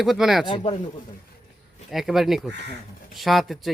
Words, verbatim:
নিখুঁত মানে আছে একবারে নিখুঁত একেবারে নিখুঁত সাত